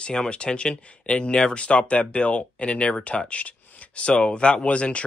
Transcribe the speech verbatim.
See how much tension? And it never stopped that bill, and it never touched. So that was interesting.